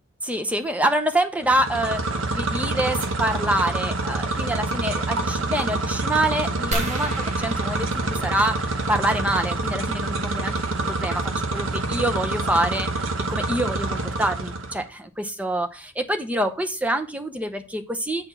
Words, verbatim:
Sì, sì, quindi avranno sempre da, uhm, ridire, sparlare, uhm, quindi alla fine agisci bene o agisci male, il novanta per cento come hai detto tu sarà parlare male, quindi alla fine non mi pongo neanche più un problema, faccio quello che io voglio fare e come io voglio comportarmi. ceh, questo e poi ti dirò, questo è anche utile perché così